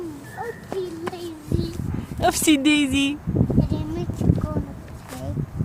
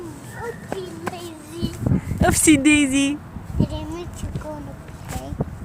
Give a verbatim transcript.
Oopsie Daisy. Oopsie Daisy.